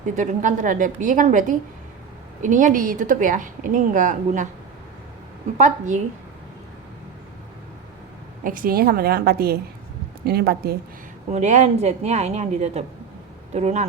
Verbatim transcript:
diturunkan terhadap Y kan berarti ininya ditutup ya, ini enggak guna. empat Y X Y nya sama dengan empat Y, ini empat Y. Kemudian Z nya ini yang ditutup, turunan